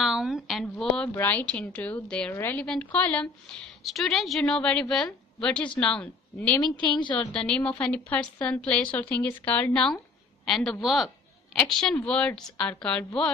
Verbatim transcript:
noun and verb right into their relevant column. Students, you know very well what is noun. Naming things or the name of any person, place or thing is called noun, and the verb, action words are called verbs.